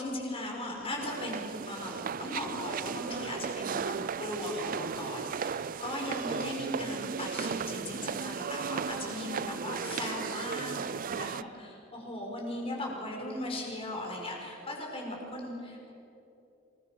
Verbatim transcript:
จริงๆแล้วอ่ะน่าจะเป็นต้องบอกก่อนว่าเรื่องอาจจะเป็นกลัวของก่อนก็ยังไม่ได้มีการไลฟ์จริงจริงจังๆแต่อาจจะมีแบบว่าแฟนมากโอ้โหวันนี้เนี่ยแบบวัยรุ่นมาเชียร์อะไรเงี้ยก็จะเป็นแบบคน